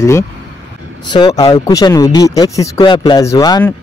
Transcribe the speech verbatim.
So our equation will be x squared plus one